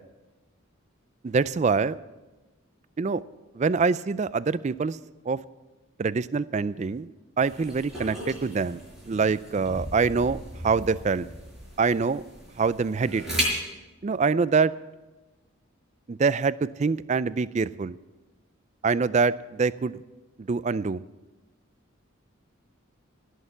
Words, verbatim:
That's why, you know, when I see the other peoples of traditional painting, I feel very connected to them. Like uh, I know how they felt, I know how they made it, you know, I know that they had to think and be careful. I know that they could do undo.